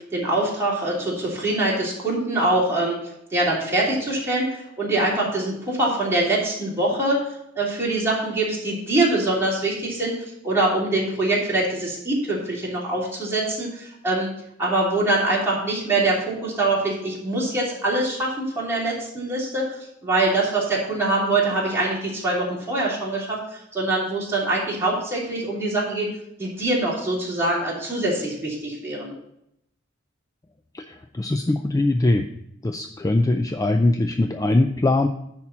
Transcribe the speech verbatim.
den Auftrag, äh, zur Zufriedenheit des Kunden auch, ähm, ja, dann fertigzustellen und dir einfach diesen Puffer von der letzten Woche, äh, für die Sachen gibst, die dir besonders wichtig sind oder um dem Projekt vielleicht dieses i-Tüpfelchen noch aufzusetzen, ähm, aber wo dann einfach nicht mehr der Fokus darauf liegt: „Ich muss jetzt alles schaffen von der letzten Liste, weil das, was der Kunde haben wollte, habe ich eigentlich die zwei Wochen vorher schon geschafft“, sondern wo es dann eigentlich hauptsächlich um die Sachen geht, die dir noch sozusagen, äh, zusätzlich wichtig wären. Das ist eine gute Idee. Das könnte ich eigentlich mit einplanen.